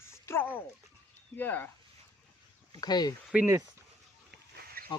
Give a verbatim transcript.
straw. Yeah. Okay, finish.